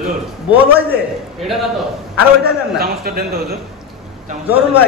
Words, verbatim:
বল ওই যে এটা না তো আর ওইটা দেন না চামচটা দেন তো হুজুর জরুল ভাই